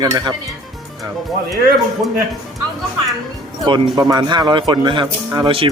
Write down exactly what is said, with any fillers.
กันนะครับบอกว่าเอ๊ะบางคนเนี่ยเอาก็มันคนประมาณห้าร้อยคนนะครับห้าร้อยชีวิต